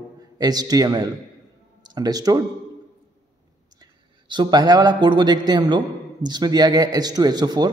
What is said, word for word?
H T M L. Understood. सो पहला वाला code को देखते हैं हम लोग, जिसमें दिया गया H two S O four.